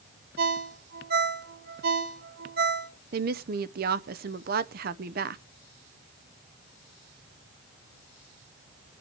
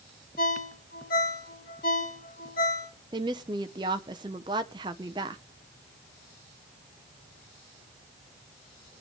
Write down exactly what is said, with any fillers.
They missed me at the office and were glad to have me back.